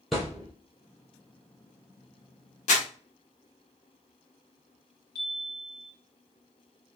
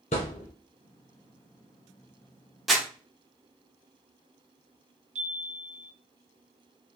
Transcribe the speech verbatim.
(no speech)